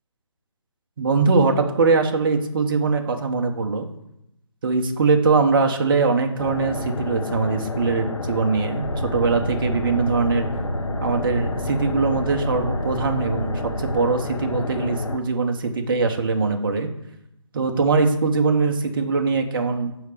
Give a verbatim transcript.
বন্ধু, হঠাৎ করে আসলে স্কুল জীবনের কথা মনে পড়লো। তো স্কুলে তো আমরা আসলে অনেক ধরনের স্মৃতি রয়েছে আমাদের স্কুলের জীবন নিয়ে। ছোটবেলা থেকে বিভিন্ন ধরনের আমাদের স্মৃতিগুলোর মধ্যে সর্বপ্রধান এবং সবচেয়ে বড় স্মৃতি বলতে গেলে স্কুল জীবনের স্মৃতিটাই আসলে মনে পড়ে। তো তোমার স্কুল জীবনের স্মৃতিগুলো নিয়ে কেমন